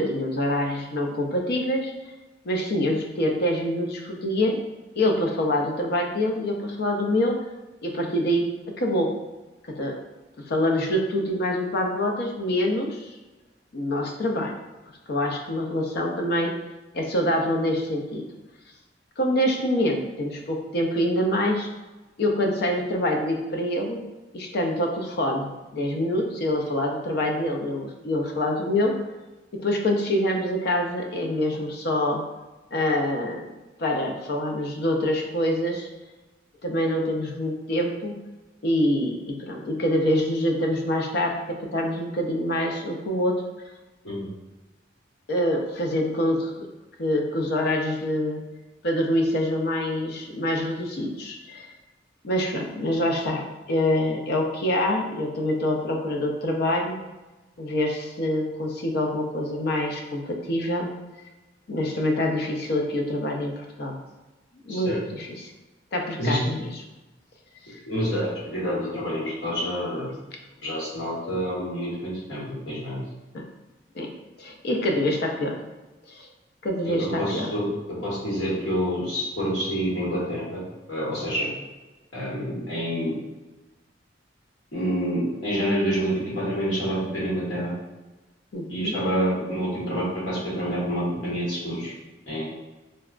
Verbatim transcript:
tínhamos horários não compatíveis, mas tínhamos que ter dez minutos por dia, ele para falar do trabalho dele e eu para falar do meu, e a partir daí acabou. Cada, falamos de tudo e mais um par de botas, menos o nosso trabalho, porque eu acho que uma relação também é saudável neste sentido. Como neste momento temos pouco tempo ainda mais, eu quando saio do trabalho ligo para ele e estamos ao telefone dez minutos, ele a falar do trabalho dele e eu a falar do meu, e depois quando chegamos a casa é mesmo só uh, para falarmos de outras coisas, também não temos muito tempo e, e pronto, e cada vez nos jantamos mais tarde, que é para estarmos um bocadinho mais um com o outro, hum. uh, fazendo com que, que os horários de, para dormir sejam mais, mais reduzidos. Mas pronto, mas lá está, é, é o que há, eu também estou à procura de outro trabalho, a ver se consigo alguma coisa mais compatível, mas também está difícil aqui o trabalho em Portugal, muito certo. Difícil, está precário mesmo. Mas a atividade do trabalho em Portugal já, já se nota há muito, muito tempo, infelizmente. Sim, e cada vez está pior, cada vez eu está posso, pior. Eu posso dizer que eu, quando saí da Inglaterra, ou seja, Um, em, um, em janeiro de dois mil e vinte e quatro eu estava a viver em Inglaterra e estava no último trabalho, por acaso, foi trabalhar numa companhia de seguros em,